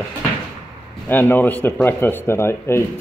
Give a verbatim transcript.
And notice the breakfast that I ate.